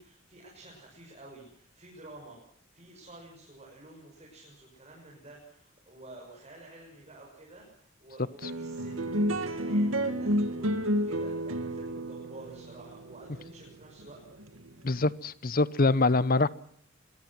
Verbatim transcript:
في اكشن خفيف قوي، في دراما، في ساينس وعلوم وفيكشنز والكلام من ده و- وخيال علمي بقى وكده، و- بالظبط. وفي السينما كمان كده. فيلم جبار الصراحه، وادفنشر في نفس الوقت. بالظبط بالظبط لما لما راح